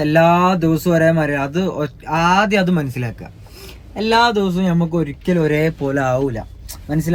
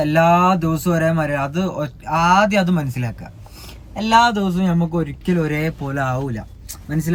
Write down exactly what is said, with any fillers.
എല്ലാ ദിവസവും ഒരേമാതിരി അത് ആദ്യം അത് മനസ്സിലാക്കുക. എല്ലാ ദിവസവും നമുക്ക് ഒരിക്കലും ഒരേപോലെ ആവൂല, മനസ്സിലാക്കുക.